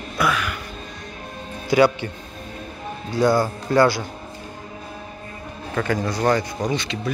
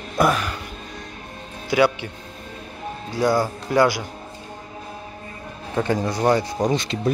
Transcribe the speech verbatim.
тряпки для пляжа. Как они называются по-русски, блин.